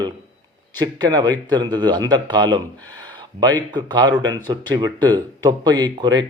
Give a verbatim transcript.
சிக்கன வைத்திருந்தது அந்த காலம். பைக்கு காருடன் சுற்றிவிட்டு தொப்பையை குறை